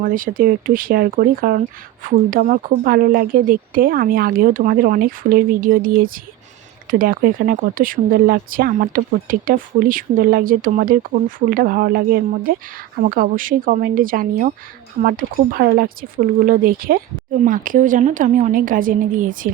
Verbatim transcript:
তোমাদের সাথেও একটু শেয়ার করি, কারণ ফুল তো আমার খুব ভালো লাগে দেখতে। আমি আগেও তোমাদের অনেক ফুলের ভিডিও দিয়েছি। তো দেখো এখানে কত সুন্দর লাগছে। আমার তো প্রত্যেকটা ফুলই সুন্দর লাগছে। তোমাদের কোন ফুলটা ভালো লাগে এর মধ্যে আমাকে অবশ্যই কমেন্টে জানিও। আমার তো খুব ভালো লাগছে ফুলগুলো দেখে। তো মাকেও জানো তো আমি অনেক গাছ এনে দিয়েছি।